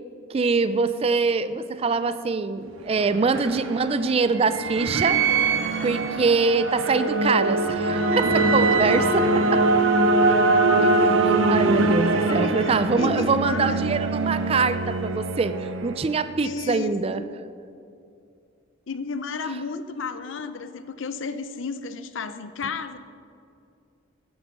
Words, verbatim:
que você, você falava assim, é, manda, o, manda o dinheiro das fichas, porque tá saindo caro essa, essa conversa. Ai, meu Deus do céu. Eu falei, tá, vou, eu vou mandar o dinheiro numa carta para você. Não tinha Pix ainda. E minha irmã era muito malandra, assim, porque os servicinhos que a gente fazia em casa,